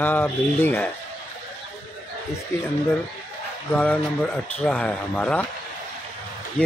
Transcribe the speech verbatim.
Building है, इसके अंदर द्वारा नंबर अठारह है हमारा।